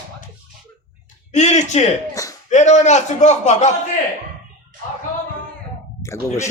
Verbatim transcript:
bir iki. Ver oynasın, korkma. Hadi.